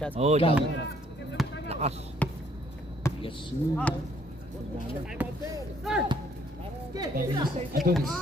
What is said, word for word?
Oh, dami. Lakas. Yes. Adonis.